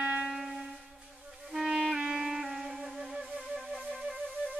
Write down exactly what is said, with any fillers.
(no speech)